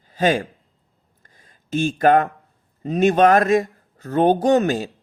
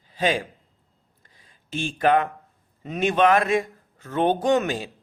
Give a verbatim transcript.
है। टीका निवार्य रोगों में